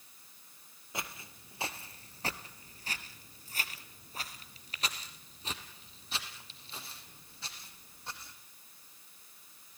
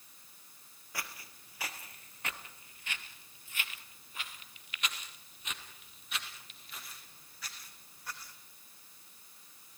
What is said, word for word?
(no speech)